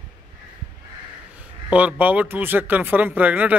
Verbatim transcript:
और बाबर टू से confirm pregnant है।